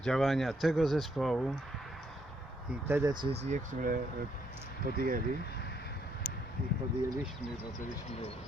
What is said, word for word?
działania tego zespołu i te decyzje, które podjęli i podjęliśmy, bo byliśmy